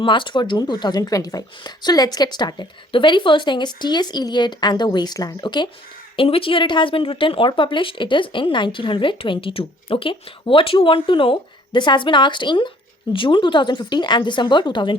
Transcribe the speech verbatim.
must for June two thousand twenty-five. So let's get started. The very first thing is T S Eliot and the Wasteland. Okay, in which year it has been written or published? It is in nineteen twenty-two. Okay, what you want to know, this has been asked in June two thousand fifteen and December two thousand